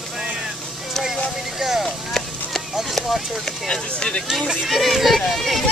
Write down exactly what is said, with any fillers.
Which way you want me to go? I'll just walk towards the camera.